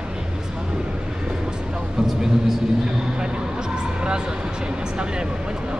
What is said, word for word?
После того, как правильно ножки, сразу отключение. Оставляем его, понял?